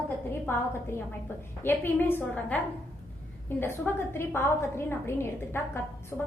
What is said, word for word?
சுபகத்திரி பாவகத்திரி அமைப்பு எப்பயுமே சொல்றாங்க. இந்த சுபகத்திரி பாவகத்திரின்னு அப்படின்னு எடுத்துக்கிட்டா சுப